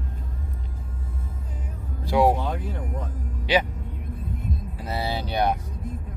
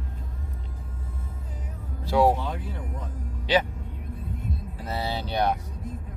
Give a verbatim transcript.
So vlogging or what? Yeah. And then yeah.